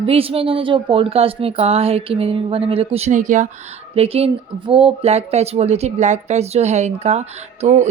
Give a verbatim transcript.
बीच में इन्होंने जो पॉडकास्ट में कहा है कि मेरे पापा ने मेरे कुछ नहीं किया, लेकिन वो ब्लैक पैच बोल रही थी, ब्लैक पैच जो है इनका तो